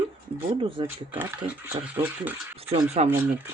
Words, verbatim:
буду запікати картоплю в цьому самому